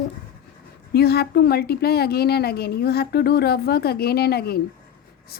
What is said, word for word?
you have to multiply again and again. You have to do rough work again and again.